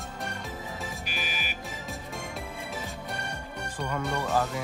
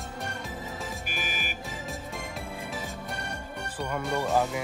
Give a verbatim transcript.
तो हम लोग आ गए